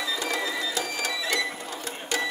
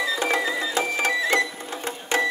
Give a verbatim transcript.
(no speech)